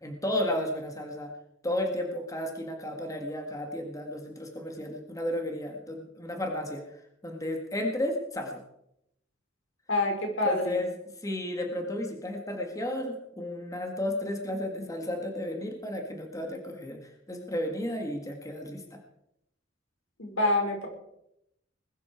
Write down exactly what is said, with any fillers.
En todo lado es buena salsa, todo el tiempo, cada esquina, cada panadería, cada tienda, los centros comerciales, una droguería, una farmacia, donde entres, salsa. Ay, qué padre. Entonces, si de pronto visitas esta región, unas dos, tres clases de salsa antes de venir para que no te vaya a coger desprevenida y ya quedas lista. Va, me,